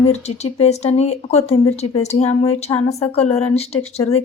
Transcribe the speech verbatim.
मिरचीची पेस्ट आणि कोथिंबीरची पेस्ट ह्यामुळे छान असा कलर आणि टेक्स्चर